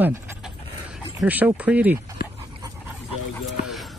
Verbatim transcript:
They're so pretty.